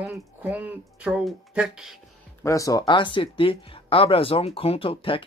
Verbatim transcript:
Control Tech. Olha só, A C T Abrazon Control Tech